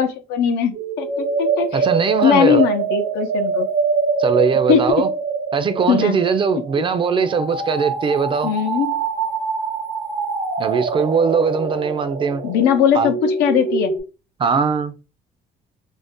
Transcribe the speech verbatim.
को नहीं मैं अच्छा नहीं मान मैं रहे नहीं हो? मानती इस क्वेश्चन को। चलो ये बताओ, ऐसी कौन सी चीज है जो बिना बोले ही सब कुछ कह देती है, बताओ। हम्म, अभी इसको भी बोल दोगे तुम तो नहीं मानती हो। बिना बोले सब आप कुछ कह देती है। हाँ।